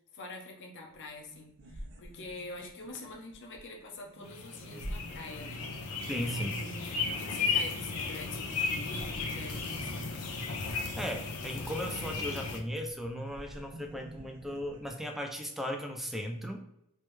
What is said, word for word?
fora frequentar a praia, assim. Porque eu acho que uma semana a gente não vai querer passar todos os dias na praia. Sim, sim. É, é que como eu sou aqui, eu já conheço, eu, normalmente eu não frequento muito, mas tem a parte histórica no centro,